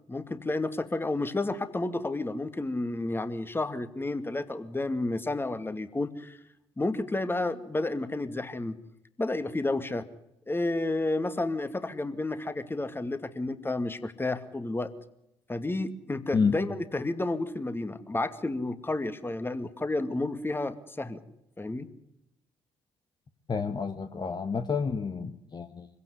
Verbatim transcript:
ممكن تلاقي نفسك فجأة، ومش لازم حتى مدة طويلة، ممكن يعني شهر اتنين تلاتة قدام، سنة ولا اللي يكون، ممكن تلاقي بقى بدأ المكان يتزحم، بدأ يبقى فيه دوشة، إيه مثلا فتح جنب منك حاجة كده خلتك ان انت مش مرتاح طول الوقت. فدي انت مم. دايما التهديد ده موجود في المدينة، بعكس القرية شوية، لا القرية الامور فيها سهلة، فاهمني؟ فاهم قصدك. اه عامة يعني